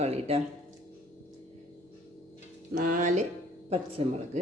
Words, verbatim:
തക്കാളിയിട്ട നാല് പച്ചമുളക്,